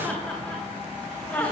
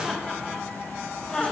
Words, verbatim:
(no speech)